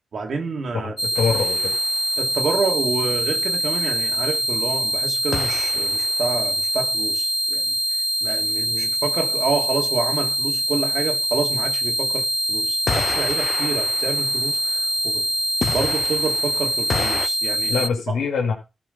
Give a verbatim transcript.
وبعدين آه، التورع وكده. التبرع، وغير كده كمان يعني عارف اللي هو بحسه كده مش مش بتاع مش بتاع فلوس يعني. ما م- مش بيفكر في اه خلاص هو عمل فلوس وكل حاجه، فخلاص ما عادش بيفكر في الفلوس. بالعكس لعيبه كتيره بتعمل فلوس وبرضه بتفضل تفكر في الفلوس يعني. لا بس دي انا